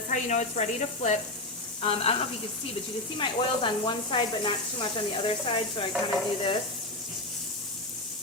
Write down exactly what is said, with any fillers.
That's how you know it's ready to flip. Um, I don't know if you can see, but you can see my oil's on one side, but not too much on the other side, so I kind of do this.